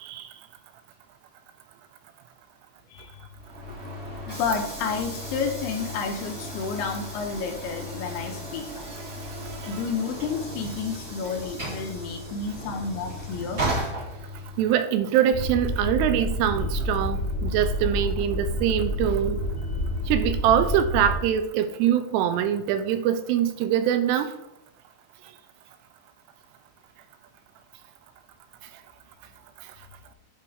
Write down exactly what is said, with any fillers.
But I still think I should slow down a little when I speak. Do you think speaking slowly will make me sound more clear? Your introduction already sounds strong, just to maintain the same tone. Should we also practice a few common interview questions together now?